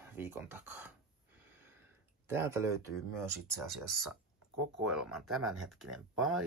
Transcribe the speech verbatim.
viikon takaa. Täältä löytyy myös itse asiassa kokoelman tämänhetkinen paino.